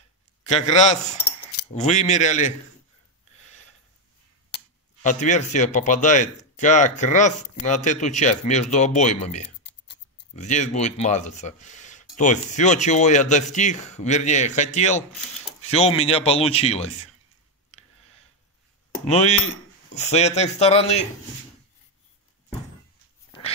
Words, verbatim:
Как раз вымеряли. Отверстие попадает как раз на эту часть между обоймами. Здесь будет мазаться. То есть все, чего я достиг, вернее хотел, все у меня получилось. Ну и с этой стороны